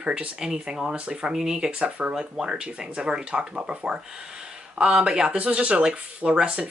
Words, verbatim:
purchase anything honestly from Younique except for like one or two things I've already talked about before. Um, but yeah, this was just a like fluorescent